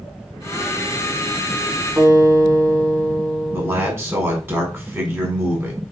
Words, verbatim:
The lad saw a dark figure moving.